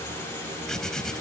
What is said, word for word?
(no speech)